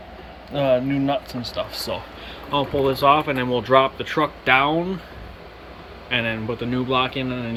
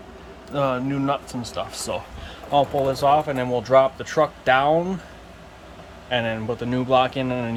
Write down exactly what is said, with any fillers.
uh, new nuts and stuff. So I'll pull this off and then we'll drop the truck down and then put the new block in and then